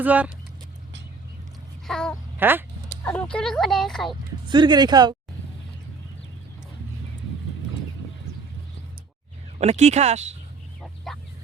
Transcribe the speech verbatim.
জোয়ার হ্যাঁ হ্যাঁ আমি চুরি করে খাই চুরি করে খাও ওনা কি খাস